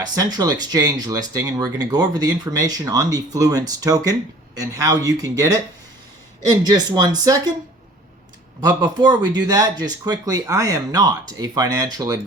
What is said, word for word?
a central exchange listing, and we're going to go over the information on the Fluence token and how you can get it in just one second. But before we do that, just quickly, I am not a financial advisor.